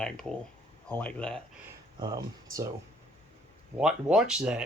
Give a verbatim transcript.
Magpul. I like that. Um, so watch, watch that.